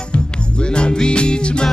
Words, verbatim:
When I reach my